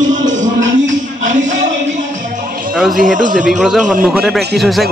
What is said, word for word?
আৰু যিহেতু জেবি কলেজৰ সন্মুখতে প্ৰেক্টিছ হৈছে